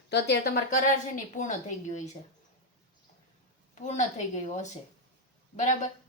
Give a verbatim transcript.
તો અત્યારે તમારો કરાર છે ને પૂર્ણ થઈ ગયો છે, પૂર્ણ થઈ ગયો હશે, બરાબર.